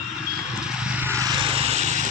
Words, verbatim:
(no speech)